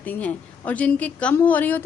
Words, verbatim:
हैं और जिनके कम हो रही हो